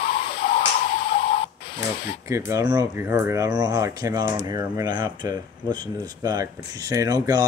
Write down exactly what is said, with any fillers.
Well, if you keep, I don't know if you heard it. I don't know how it came out on here. I'm going to have to listen to this back. But she's saying, oh God.